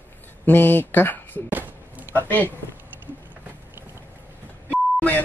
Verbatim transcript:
Nika. Kapit.